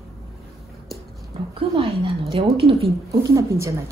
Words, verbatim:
ろくまいなので大きなピン、大きなピンじゃない